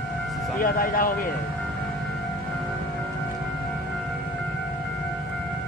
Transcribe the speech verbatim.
第二胎在后面。